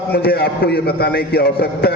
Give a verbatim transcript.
मुझे आपको ये बताने की आवश्यकता